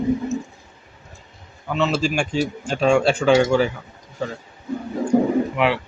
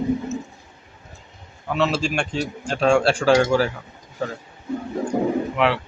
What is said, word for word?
অন্যান্য দিন নাকি এটা একশো টাকা করে করে আমার